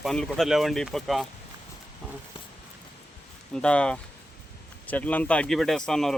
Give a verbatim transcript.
పనులు కూడా లేవండి. ఈ పక్క అంతా చెట్లంతా అగ్గి పెట్టేస్తున్నారు.